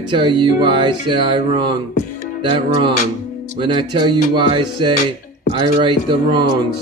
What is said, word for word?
Tell you why I say I wrong, that wrong. When I tell you why I say I right the wrongs.